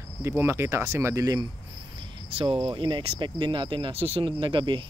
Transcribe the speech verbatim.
hindi po makita kasi madilim. So ina-expect din natin na susunod na gabi